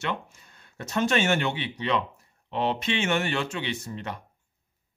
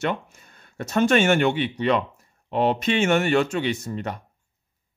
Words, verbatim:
참전 인원 여기 있고요. 어, 피해 인원은 이쪽에 있습니다.